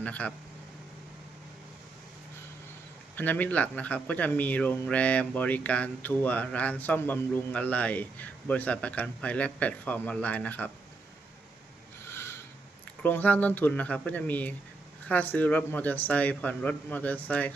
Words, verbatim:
นะครับพันธมิตรหลักนะครับก็จะมีโรงแรมบริการทัวร์ร้านซ่อมบำรุงอะไหล่บริษัทประกันภัยและแพลตฟอร์มออนไลน์นะครับโครงสร้างต้นทุนนะครับก็จะมีค่าซื้อรถมอเตอร์ไซค์ผ่อนรถมอเตอร์ไซค์